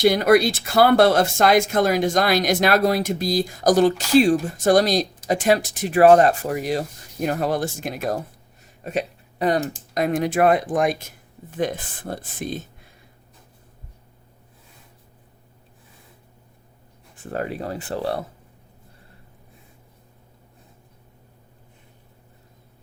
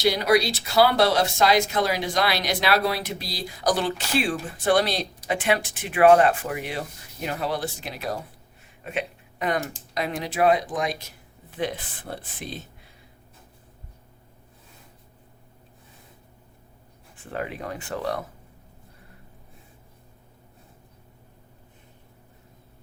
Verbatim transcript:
or each combo of size, color, and design is now going to be a little cube. So let me attempt to draw that for you. You know how well this is going to go. Okay, um, I'm going to draw it like this. Let's see. This is already going so well.